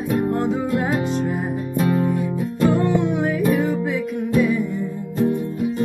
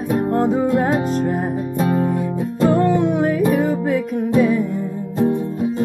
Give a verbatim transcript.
on the right track. If only you'd be content.